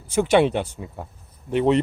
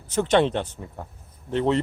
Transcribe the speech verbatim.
체육장이지 않습니까? 근데 이거